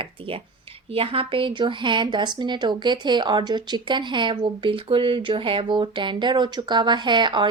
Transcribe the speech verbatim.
करती है। यहाँ पे जो है दस मिनट हो गए थे और जो चिकन है वो बिल्कुल जो है वो टेंडर हो चुका हुआ है और